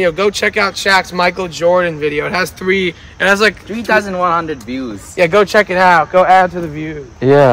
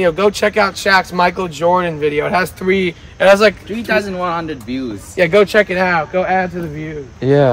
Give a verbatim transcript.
You know, go check out Shaq's Michael Jordan video. It has three, it has like three thousand one hundred views. Yeah, go check it out. Go add to the views. Yeah.